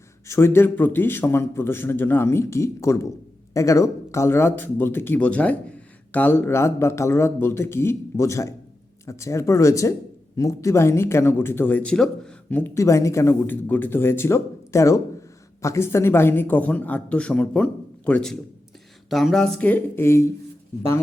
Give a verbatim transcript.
শহীদদের প্রতি সম্মান প্রদর্শনের জন্য আমি কি করব। এগারো, কাল রাত বলতে কি বোঝায়? কাল রাত বা কালো রাত বলতে কি বোঝায়? আচ্ছা, এরপর রয়েছে মুক্তিবাহিনী কেন গঠিত হয়েছিল? মুক্তিবাহিনী কেন গঠিত হয়েছিল? তেরো, পাকিস্তানি বাহিনী কখন আত্মসমর্পণ করেছিল? তো আমরা আজকে এই বাংলা